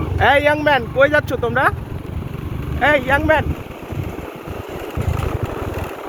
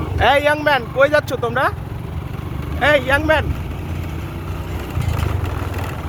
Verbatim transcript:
এই young man, কই যাচ্ছ তোমরা? এই ইয়াং ম্যান,